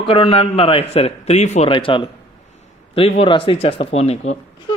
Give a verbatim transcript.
ఒక రెండు అంటున్నా రాయి, సరే త్రీ ఫోర్ రాయి చాలు, త్రీ ఫోర్ రాస్తే ఇచ్చేస్తా ఫోన్ నీకు.